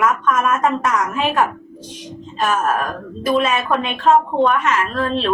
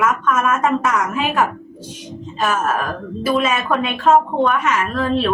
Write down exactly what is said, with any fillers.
รับภาระต่างๆให้กับดูแลคนในครอบครัวหาเงินหรือ